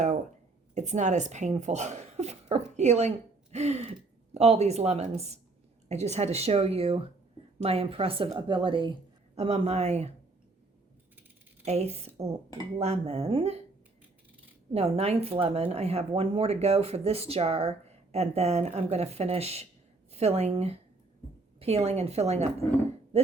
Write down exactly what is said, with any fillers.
So it's not as painful for peeling all these lemons. I just had to show you my impressive ability. I'm on my eighth lemon. No, ninth lemon. I have one more to go for this jar, and then I'm going to finish filling, peeling and filling up